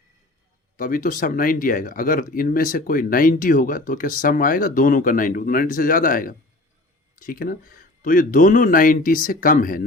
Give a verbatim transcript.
तभी तो सम नाइन्टी आएगा। अगर इनमें से कोई नाइन्टी होगा तो क्या सम आएगा दोनों का नाइन्टी, तो नाइन्टी से ज़्यादा आएगा, ठीक है ना। तो ये दोनों नाइन्टी से कम है,